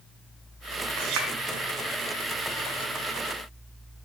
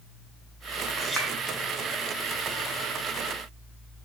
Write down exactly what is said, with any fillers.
(no speech)